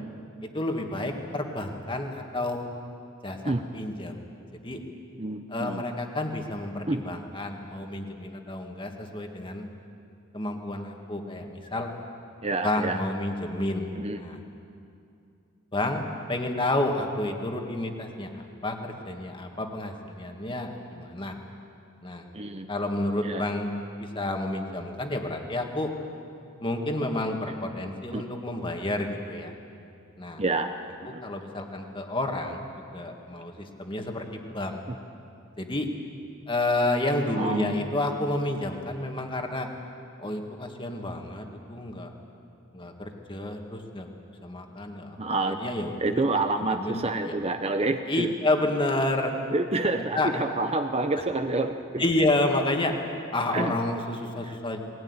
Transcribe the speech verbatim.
itu lebih baik perbankan atau jasa Mmm. pinjam. Jadi, eee, Mhm. mereka kan bisa Mmm. mempertimbangkan mau minjemin atau enggak sesuai dengan kemampuan aku. Kayak misal, Iya bank iya. mau minjemin, Mhm. nah bank pengen tahu aku itu rutinitasnya apa, kerjanya apa, penghasilannya gimana. Nah, Mhm. kalau menurut Iya. bank bisa meminjamkan ya berarti aku mungkin memang Oke. berpotensi Mhm. untuk membayar gitu ya. Nah, Iya. itu kalau misalkan ke orang juga mau sistemnya seperti bank. Mmm. Jadi, eee, yang dulunya Oh. itu aku meminjamkan memang karena, "Oh itu kasihan banget, itu nggak nggak kerja, terus nggak bisa makan, nggak apa." Heeh, Akhirnya ya udah itu deh aku alamat pinjemin susah aja. itu Kak, kalau kayak gitu. Iya bener, Itu ternyata iya paham banget soalnya waktu itu. iya makanya, "Ah orang sesusah-susah"